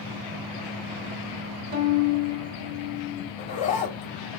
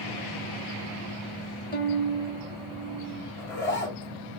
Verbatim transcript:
(no speech)